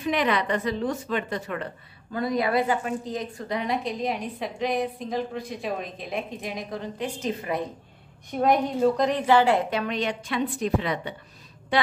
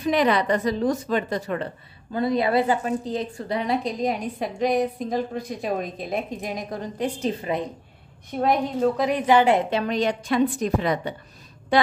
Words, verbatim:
नाही राहत, असं लूज पडतं थोडं. म्हणून यावेळेस आपण ती एक सुधारणा केली आणि सगळे सिंगल क्रोशेच्या ओळी केल्या की जेणेकरून ते स्टिफ राहील. शिवाय ही लोकरही जाड आहे त्यामुळे यात छान स्टिफ राहतं.